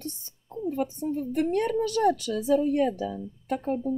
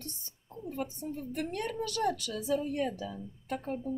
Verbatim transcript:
To jest, kurwa, to są wymierne rzeczy. zero jeden. Tak albo